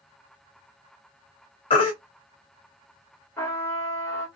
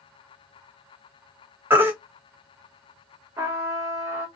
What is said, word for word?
(no speech)